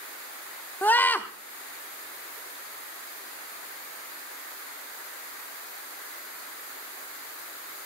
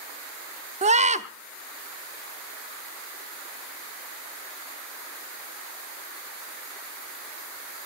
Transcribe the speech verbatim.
Ah!